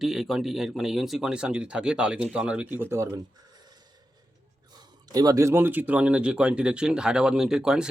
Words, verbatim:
একটি এই কয়েনটি মানে ইউএনসি কন্ডিশন যদি থাকে তাহলে কিন্তু আপনারা বিক্রি করতে পারবেন। এবার দেশবন্ধু চিত্তরঞ্জনের যে কয়েনটি দেখছেন হায়দ্রাবাদ মিন্টের কয়েন,